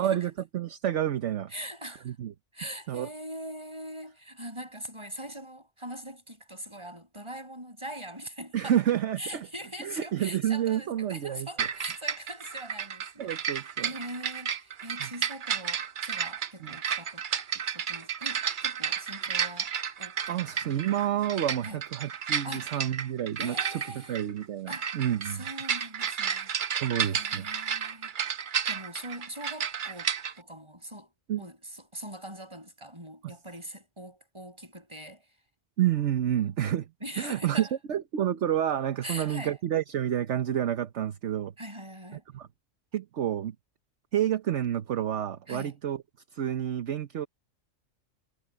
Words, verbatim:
周りが勝手に従うみたいな感じ。へそう。え。あ、なんかすごい最初の話だけ聞くとすごいあのドラえもんのジャイアンみたいなイメージをいや、しちゃった全然んですけど、そんなんじゃないそん、ですよ。そういう感じではないんですね。そうそうそへえ。えー小さい頃、手が結う。構大きかったってことなんですか？今、結構身長は大きあ、そうそう、今はもうはい。ひゃくはちじゅうさんぐらいで、まあ、ちょっと高いみたいな。うんうあ、そん。うなんですね。そうですね。へえ。でも、小、小学校とかも、そうん。う、そ、そんな感じだったんですか？もう、やっぱりせ、大、大きくて、うんうんうん。みたいまあ、小な。学校の頃は、なんかそんなにはい。ガキ大将みたいな感じではなかったんですけど、はいはいはい。なんかまあ、結構、低学年の頃は、はい。割と普通に勉強